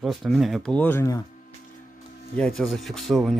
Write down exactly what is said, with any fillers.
Просто міняю положення. Яйця зафіксовані